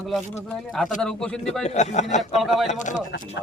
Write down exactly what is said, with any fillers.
आता तर उपोषण नाही पाहिजे, शिवसेनेच्या कळका पाहिजे म्हटलं.